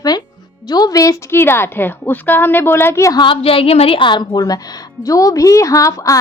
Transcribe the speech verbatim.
में जो वेस्ट की डाट है उसका हमने बोला कि हाफ जाएगी हमारी आर्म होल में, जो भी हाफ